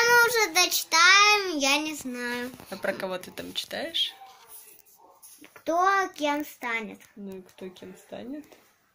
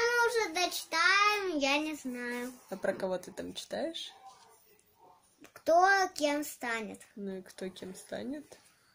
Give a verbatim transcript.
Мы уже дочитаем, я не знаю. А про кого ты там читаешь? Кто кем станет. Ну и кто кем станет?